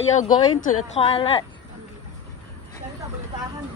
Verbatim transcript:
You're going to the toilet.